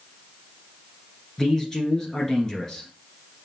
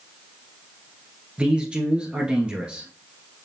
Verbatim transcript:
These Jews are dangerous.